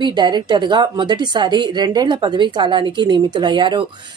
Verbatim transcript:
Director గా మొదటిసారి రెండేళ్ల పదవీ కాలానికి నియమితులయ్యారు.